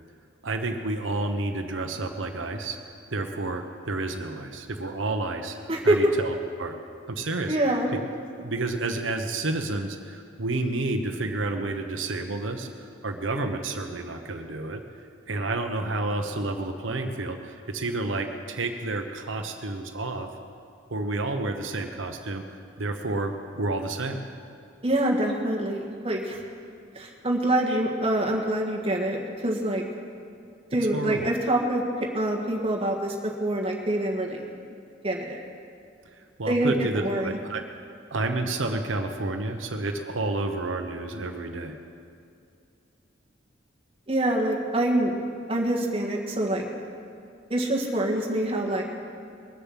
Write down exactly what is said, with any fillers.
I think we all need to dress up like ice, therefore there is no ice. If we're all ice, how do you tell them apart? I'm serious. Be Yeah. because as as citizens, we need to figure out a way to disable this. Our government's certainly not gonna do it, and I don't know how else to level the playing field. It's either like take their costumes off, or we all wear the same costume, therefore we're all the same. Yeah, definitely. Like, I'm glad you, uh, I'm glad you get it, cause like, It's dude, like horrible. I've talked with pe- uh, people about this before, like they didn't really get it. Well, They I'll put didn't it to get you the this way. word. I, I'm in Southern California, so it's all over our news every day. Yeah, like I'm, I'm Hispanic, so like, it just worries me how like